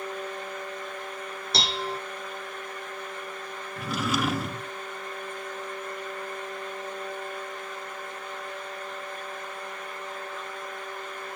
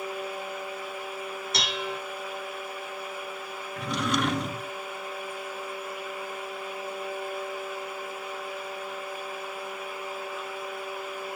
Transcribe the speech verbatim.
(no speech)